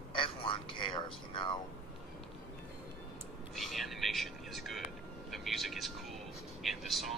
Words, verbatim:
Everyone cares, you know. The animation is good, the music is cool, and the song